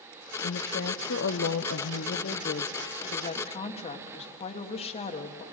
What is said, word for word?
and the transfer or loan of movable goods to direct contractors quite overshadowed